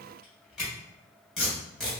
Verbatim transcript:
(no speech)